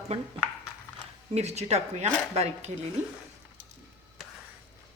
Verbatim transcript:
आपण मिरची टाकूया बारीक केलेली.